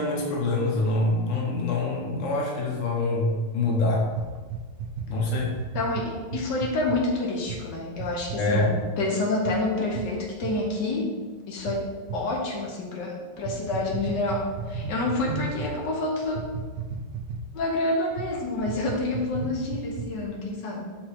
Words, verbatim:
muitos problemas. Eu não, não, não, não acho que eles vão mudar. Não sei. Não, e, e Floripa é muito turístico, né? Eu acho que, assim, É, pensando até no prefeito que tem aqui, isso é ótimo, assim, pra, pra cidade no geral. Eu não fui porque acabou faltando uma grana mesmo, mas eu tenho planos de ir esse ano, quem sabe?